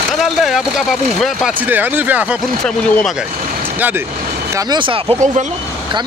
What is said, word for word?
On a le pour capable ouvrir partie de. On arrive avant pour nous faire mon bagage. Regardez, camion ça, pourquoi ouvert là?